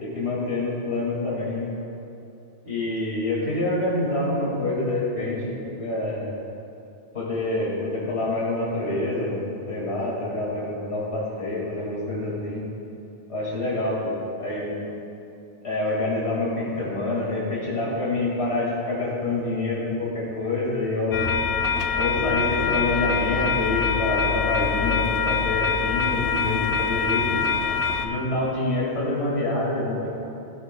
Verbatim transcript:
Tem que manter nos planos também. E eu queria organizar alguma coisa de repente, é, poder, poder colar mais na natureza, sei lá, tá ligado? Dar um dar um passeio, fazer umas coisas assim. Eu acho legal, pô. Aí, é, organizar meu fim de semana, de repente dá pra mim parar de ficar gastando dinheiro com qualquer coisa e eu, ou sair sem planejamento e ir pra, pra Varginha, uns passeios assim, e às vezes fazer isso, juntar o dinheiro e fazer uma viagem, né?